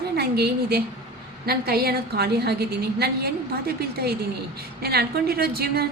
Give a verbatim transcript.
ನನಗೇನಿದೆ, ನನ್ನ ಕೈ ಅನ್ನೋದು ಖಾಲಿ ಆಗಿದ್ದೀನಿ, ನಾನು ಏನು ಬಾಧೆ ಬೀಳ್ತಾ ಇದ್ದೀನಿ, ನಾನು ಅಂದ್ಕೊಂಡಿರೋ ಜೀವನ